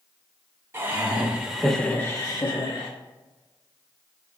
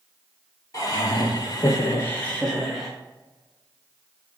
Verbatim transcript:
(no speech)